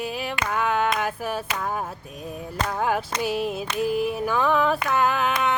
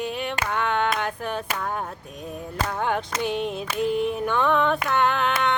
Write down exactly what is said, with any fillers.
વાસ સાથે લક્ષ્મીજીનો સા